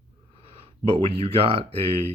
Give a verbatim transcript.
But when you got a